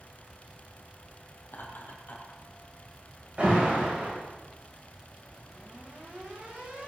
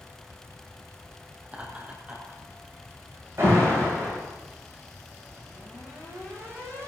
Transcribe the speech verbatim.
(no speech)